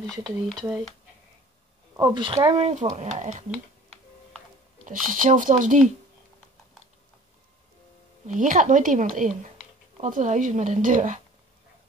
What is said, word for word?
Er zitten hier twee. Oh, bescherming van... Ja, echt niet. Dat is hetzelfde als die. Hier gaat nooit iemand in. Altijd huisjes met een deur.